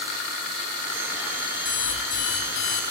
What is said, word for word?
(no speech)